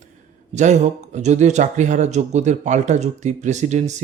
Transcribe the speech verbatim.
যাই হোক, যদিও চাকরিহারা যোগ্যদের পাল্টা যুক্তি প্রেসিডেন্সি